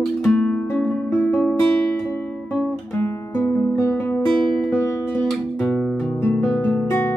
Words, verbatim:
(no speech)